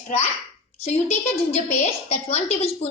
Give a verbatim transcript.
extract. So you take a ginger paste, that's one tablespoon